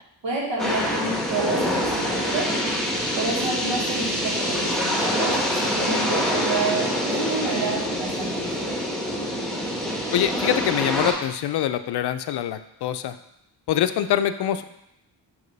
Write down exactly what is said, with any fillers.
Welcome back to Joanna's Kitchen. Today's podcast is Oye, fíjate que me llamó la atención lo de la tolerancia a la lactosa. ¿Podrías contarme cómo, s-